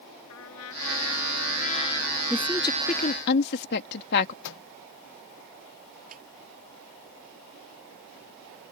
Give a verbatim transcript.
Listen to quick and unsuspected faculty.